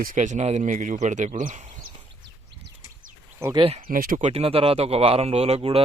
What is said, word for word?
తీసుకొచ్చిన అది మీకు చూపెడతా ఇప్పుడు. ఓకే, నెక్స్ట్ కొట్టిన తర్వాత ఒక వారం రోజులకు కూడా